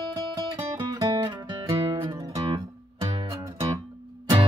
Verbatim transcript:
(no speech)